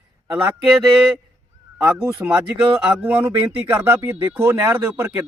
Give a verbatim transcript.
इलाके दे आगू समाजिक आगूआं नूं बेनती करदा भी देखो नहर दे उपर